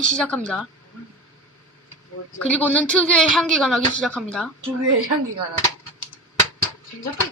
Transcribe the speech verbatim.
시작합니다. 그리고는 특유의 향기가 나기 시작합니다. 특유의 향기가 나.